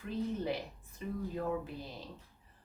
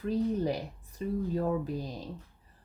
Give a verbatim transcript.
freely through your being.